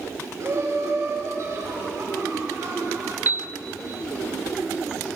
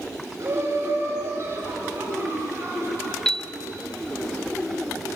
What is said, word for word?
(no speech)